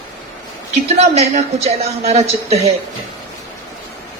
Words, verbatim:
कितना मैला कुचैला हमारा चित्त है।